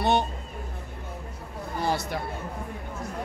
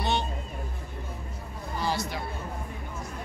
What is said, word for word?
Basta.